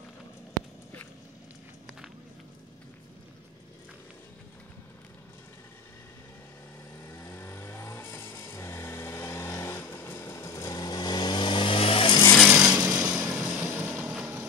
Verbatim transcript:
(no speech)